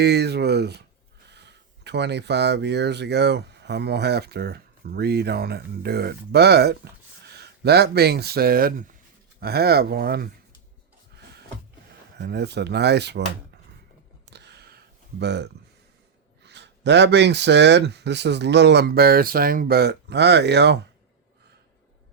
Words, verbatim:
These was twenty-five years ago. I'm going to have to read on it and do it. But that being said, I have one. And it's a nice one. But that being said, this is a little embarrassing. But alright, y'all.